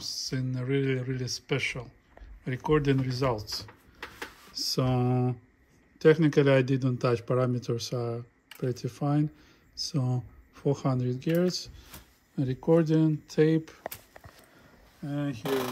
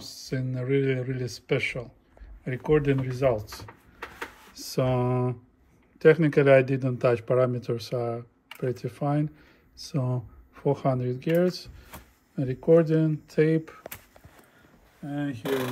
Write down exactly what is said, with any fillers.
in really, really special recording results. So technically I didn't touch, parameters are pretty fine. So four hundred hertz recording tape, and here